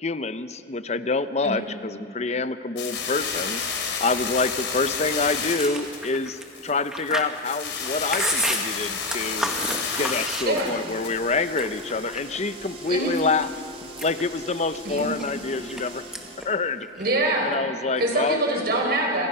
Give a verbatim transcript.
humans, which I don't much because I'm a pretty amicable person, I was like, the first thing I do is try to figure out how what I contributed to get us to a point where we were angry at each other. And she completely laughed like it was the most foreign idea she'd ever heard. Yeah, and I was like, because some people just don't have that.